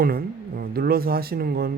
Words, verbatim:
는 눌러서 하시는 건